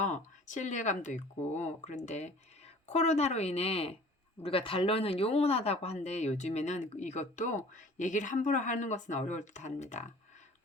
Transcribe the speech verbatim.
신뢰감도 있고. 그런데 코로나로 인해 우리가 달러는 영원하다고 한데 요즘에는 이것도 얘기를 함부로 하는 것은 어려울 듯 합니다.